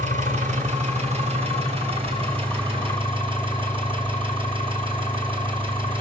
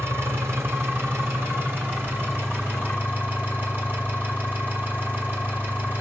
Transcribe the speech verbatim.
(no speech)